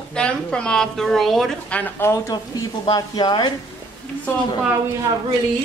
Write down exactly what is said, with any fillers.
them from off the road and out of people's backyard. So far we have released